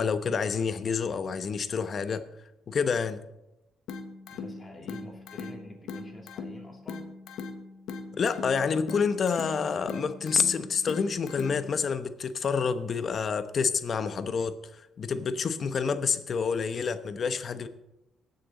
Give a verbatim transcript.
لو كده عايزين يحجزوا او عايزين يشتروا حاجة وكده يعني. الناس الحقيقيين مفكرين ان ما بيكونش ناس حقيقيين اصلا. لا يعني بتكون انت ما بتمس- بتستخدمش مكالمات، مثلا بتتفرج، بتبقى بتسمع محاضرات، بتبقى بتشوف مكالمات بس بتبقى قليلة، ما بيبقاش في حد